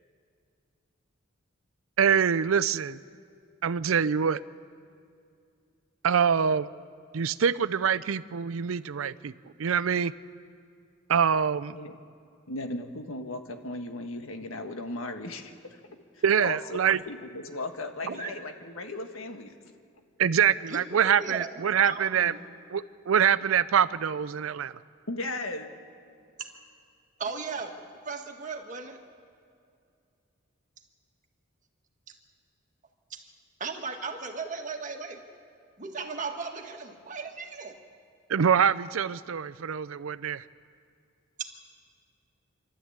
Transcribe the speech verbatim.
Hey, listen, I'm gonna tell you what. Uh, you stick with the right people, you meet the right people. You know what I mean? Um, you never know who's gonna walk up on you when you hang it out with Omari. Yeah, like people just walk up like, hey, like regular families. Exactly. Like what happened? What happened at what, what happened at Pappadeaux's in Atlanta? Yes. Oh yeah, Professor Grip, wasn't it? I was like, I was like, wait, wait, wait, wait, wait. We talking about Public Enemy. Wait a minute. Mojave, tell the story for those that weren't there.